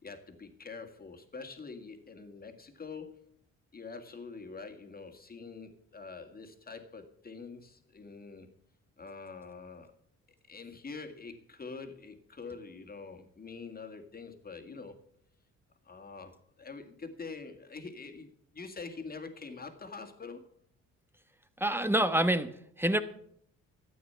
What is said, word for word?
you have to be careful, especially in Mexico. You're absolutely right. You know, seeing uh, this type of things in uh, in here, it could it could you know mean other things. But you know, uh, every good thing. He, he, you said he never came out the hospital. Uh, no, I mean he never